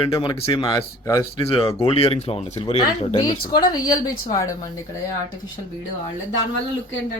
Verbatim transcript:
అంటే మనకి same as gold ear rings లో ఉన్నాయి, సిల్వర్ ఇయర్ రింగ్స్ కూడా రియల్ బీడ్స్ వాడమండి ఇక్కడ, ఆర్టిఫిషియల్ బీడ్ వాడలేదు. దాని వల్ల లుక్ ఏంటంటే